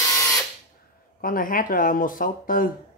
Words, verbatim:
Con này H R một sáu tư